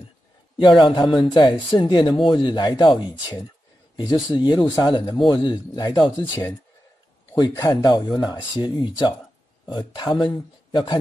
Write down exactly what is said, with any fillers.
要让他们在圣殿的末日来到以前，也就是耶路撒冷的末日来到之前，会看到有哪些预兆，而他们要看